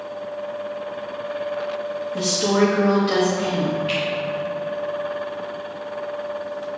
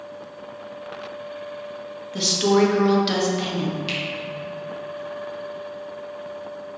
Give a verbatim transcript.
The story girl does panic.